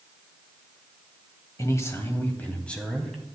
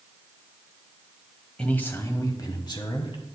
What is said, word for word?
Any sign we've been observed?